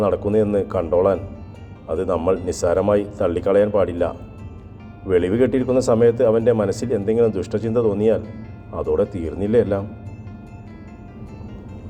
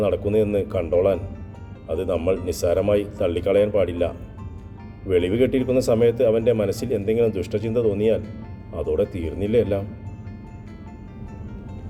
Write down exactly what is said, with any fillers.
നടക്കുന്നതെന്ന് കണ്ടോളാൻ അത് നമ്മൾ നിസ്സാരമായി തള്ളിക്കളയാൻ പാടില്ല. വെളിവ് കെട്ടിയിരിക്കുന്ന സമയത്ത് അവൻ്റെ മനസ്സിൽ എന്തെങ്കിലും ദുഷ്ടചിന്ത തോന്നിയാൽ അതോടെ തീർന്നില്ല എല്ലാം.